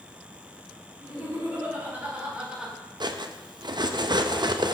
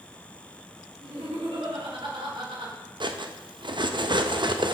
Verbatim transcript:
(no speech)